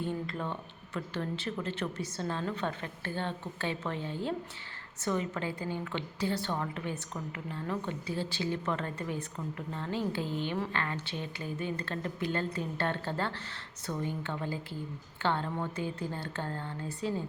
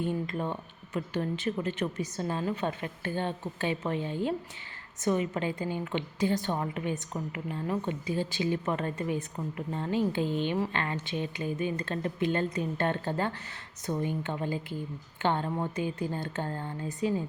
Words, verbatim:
దీంట్లో పుట్టుంచి కూడా చూపిస్తున్నాను. పర్ఫెక్ట్గా కుక్ అయిపోయాయి. సో ఇప్పుడైతే నేను కొద్దిగా సాల్ట్ వేసుకుంటున్నాను, కొద్దిగా చిల్లీ పౌడర్ అయితే వేసుకుంటున్నాను. ఇంకా ఏం యాడ్ చేయట్లేదు, ఎందుకంటే పిల్లలు తింటారు కదా. సో ఇంకా వాళ్ళకి కారం అయితే తినరు కదా అనేసి నేను